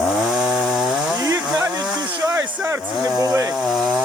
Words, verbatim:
Їхали, душа і серце не болить.